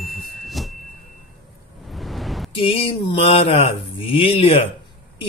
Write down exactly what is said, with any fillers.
Que maravilha!